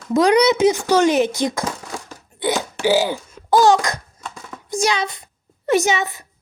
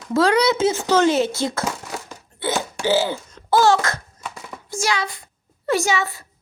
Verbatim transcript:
Бери пістолетик. Ок. Взяв. Взяв.